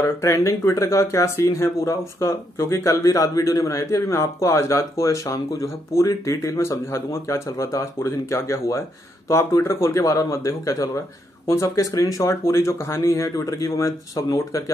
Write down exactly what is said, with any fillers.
Trending Twitter का क्या scene है पूरा उसका, क्योंकि कल भी रात वीडियो नहीं बनाई थी, अभी मैं आपको आज रात को या शाम को जो है पूरी डिटेल में समझा दूंगा क्या चल रहा था आज पूरे दिन, क्या क्या हुआ है। तो आप ट्विटर खोल के बार बार मत देखो क्या चल रहा है, उन सबके स्क्रीनशॉट, पूरी जो कहानी है ट्विटर की वो मैं सब नोट करके